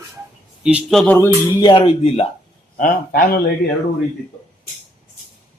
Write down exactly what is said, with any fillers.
ಇಷ್ಟೊತ್ತವರೆಗೂ ಇಲ್ಲಿ ಯಾರು ಇದ್ದಿಲ್ಲ. ಫ್ಯಾನು ಲೈಟ್ ಎರಡೂ ಉರಿತಿತ್ತು.